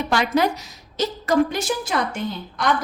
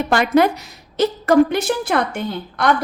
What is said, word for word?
partner एक completion चाहते हैं, आप